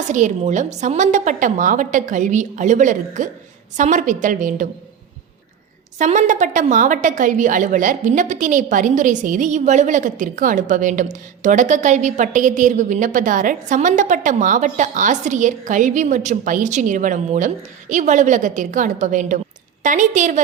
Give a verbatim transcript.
ஆசிரியர் மூலம் சம்பந்தப்பட்ட மாவட்ட கல்வி அலுவலருக்கு சமர்ப்பித்தல் வேண்டும். சம்பந்தப்பட்ட மாவட்ட கல்வி அலுவலர் விண்ணப்பத்தினை பரிந்துரை செய்து இவ்வலுவலகத்திற்கு அனுப்ப வேண்டும். தொடக்க கல்வி பட்டய தேர்வு விண்ணப்பதாரர் சம்பந்தப்பட்ட மாவட்ட ஆசிரியர் கல்வி மற்றும் பயிற்சி நிறுவனம் மூலம் இவ்வலுவலகத்திற்கு அனுப்ப வேண்டும். தனி தேர்வர்